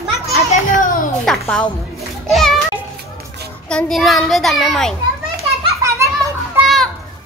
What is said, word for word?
Até no tapão. Continuando também, mãe.